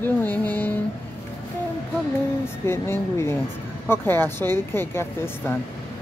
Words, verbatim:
Doing and police getting ingredients. Okay, I'll show you the cake after it's done.